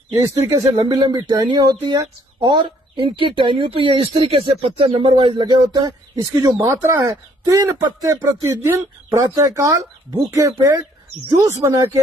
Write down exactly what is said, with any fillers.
ये इस तरीके से लंबी लंबी टहनियां होती हैं और इनकी टहनियों पे ये इस तरीके से पत्ते नंबर वाइज लगे होते हैं। इसकी जो मात्रा है तीन पत्ते प्रतिदिन प्रातःकाल भूखे पेट जूस बना के